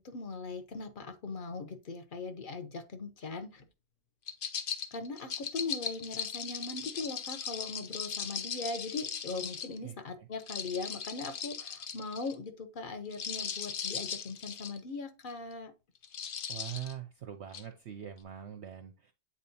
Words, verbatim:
Tuh mulai kenapa aku mau gitu ya, kayak diajak kencan, karena aku tuh mulai ngerasa nyaman gitu loh Kak, kalau ngobrol sama dia. Jadi, oh mungkin ini Oke. saatnya kali ya, makanya aku mau gitu Kak, akhirnya buat diajak kencan sama dia Kak. Wah, seru banget sih emang dan